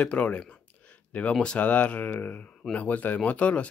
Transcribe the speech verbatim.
No hay problema. Le vamos a dar unas vueltas de motor,